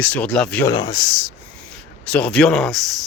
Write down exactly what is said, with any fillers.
sur de la violence, sur violence.